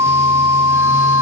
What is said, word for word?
(no speech)